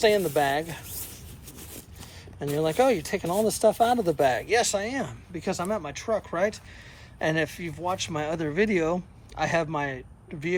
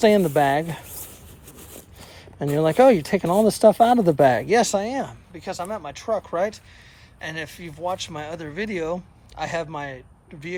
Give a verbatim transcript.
Stay in the bag. And you're like, oh, you're taking all this stuff out of the bag. Yes, I am, because I'm at my truck, right? And if you've watched my other video, I have my vehicle